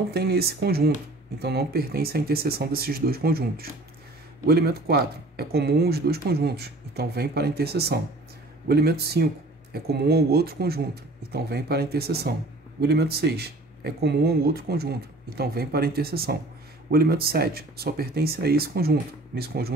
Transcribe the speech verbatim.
não tem nesse conjunto, então não pertence à interseção desses dois conjuntos. O elemento quatro é comum aos dois conjuntos, então vem para a interseção. O elemento cinco é comum ao outro conjunto, então vem para a interseção. O elemento seis é comum ao outro conjunto, então vem para a interseção. O elemento sete só pertence a esse conjunto. Nesse conjunto